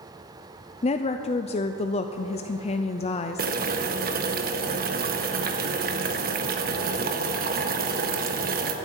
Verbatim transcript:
Ned Rector observed the look in his companion's eyes.